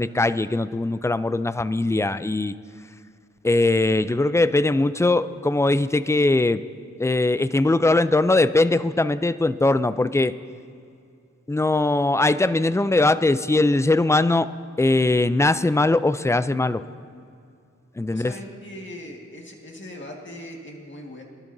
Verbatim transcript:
de calle, que no tuvo nunca el amor de una familia. Y eh, yo creo que depende mucho, como dijiste, que eh, esté involucrado el entorno, depende justamente de tu entorno, porque no, ahí también entra un debate si el ser humano eh, nace malo o se hace malo. ¿Entendés? ¿Saben?